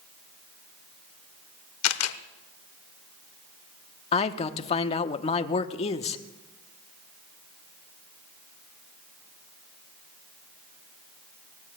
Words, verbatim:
I've got to find out what my work is.